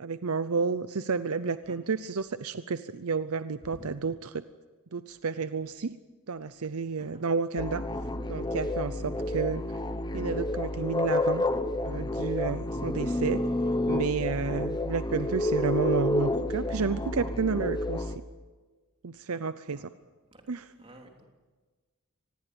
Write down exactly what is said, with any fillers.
avec Marvel. C'est ça, Black Panther. C'est sûr, ça, je trouve qu'il a ouvert des portes à d'autres d'autres super-héros aussi dans la série, euh, dans Wakanda. Donc, il a fait en sorte qu'il y en a d'autres qui ont été mis de l'avant euh, dû à son décès. Mais euh, Black Panther, c'est vraiment mon, mon coup de cœur. Puis j'aime beaucoup Captain America aussi, pour différentes raisons.